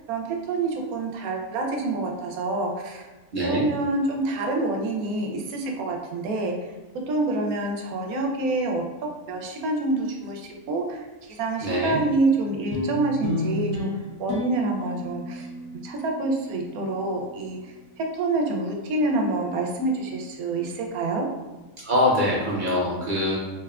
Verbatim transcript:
그런 패턴이 조금 달라지신 것 같아서 네. 그러면 좀 다른 원인이 있으실 것 같은데 보통 그러면 저녁에 어떻 몇 시간 정도 주무시고 기상 네. 시간이 좀 일정하신지 좀 원인을 한번 좀 음 찾아볼 수 있도록 이 패턴을 좀 루틴을 한번 말씀해 주실 수 있을까요? 아 네 그럼요. 그